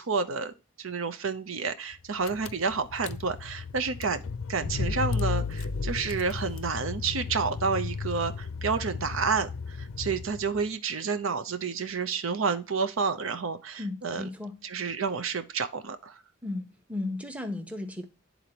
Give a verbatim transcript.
错的就那种分别，就好像还比较好判断。但是感感情上呢，就是很难去找到一个标准答案，所以它就会一直在脑子里就是循环播放，然后，嗯，呃，没错。就是让我睡不着嘛。嗯嗯，就像你就是提